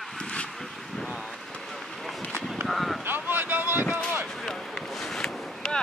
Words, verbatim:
Давай, давай, давай!